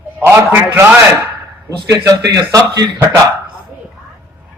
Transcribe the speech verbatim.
और फिर ट्रायल, उसके चलते ये सब चीज घटा।